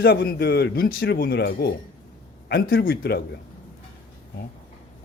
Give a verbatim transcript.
자분들 눈치를 보느라고 안 틀고 있더라고요. 어?